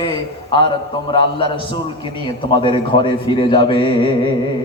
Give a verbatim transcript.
আর তোমরা আল্লাহ রাসূলকে নিয়ে তোমাদের ঘরে ফিরে যাবে।